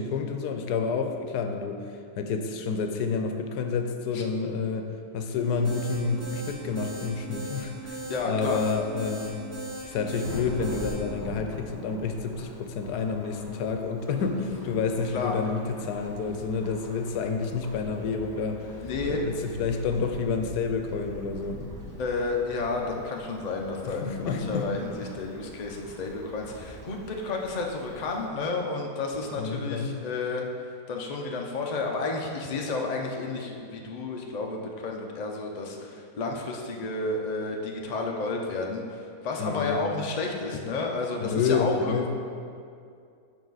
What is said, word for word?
Punkt und so. Und ich glaube auch, klar, wenn du halt jetzt schon seit zehn Jahren auf Bitcoin setzt, so, dann äh, hast du immer einen guten, guten Schritt gemacht im Schnitt. Ja, klar. Aber äh, ist natürlich blöd, wenn du dann dein Gehalt kriegst und dann bricht siebzig Prozent ein am nächsten Tag und du weißt nicht, klar, wie du deine Miete zahlen sollst. Ne? Das willst du eigentlich nicht bei einer Währung. Da nee. willst du vielleicht dann doch lieber einen Stablecoin oder so. Äh, ja, das kann schon sein, dass da in mancherlei Hinsicht der Use Case in Stablecoins. Gut, Bitcoin ist halt so bekannt, ne? Und das ist natürlich äh, dann schon wieder ein Vorteil. Aber eigentlich, ich sehe es ja auch eigentlich ähnlich wie du. Ich glaube, Bitcoin wird eher so das langfristige äh, digitale Gold werden. Was aber ja auch nicht schlecht ist, ne? Also das ist ja auch